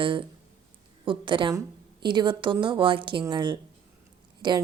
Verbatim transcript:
ഉത്തരം ഇരുപത്തൊന്ന് വാക്യങ്ങൾ.